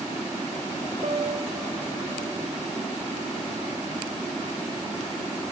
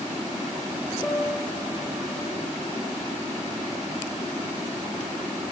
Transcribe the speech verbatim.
(no speech)